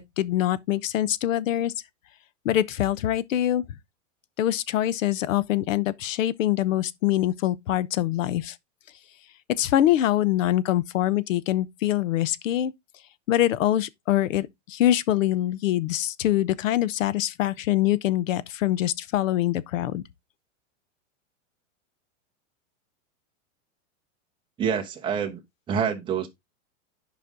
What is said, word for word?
did not make sense to others, but it felt right to you? Those choices often end up shaping the most meaningful parts of life. It's funny how nonconformity can feel risky, but it all or it usually leads to the kind of satisfaction you can get from just following the crowd. Yes, I've had those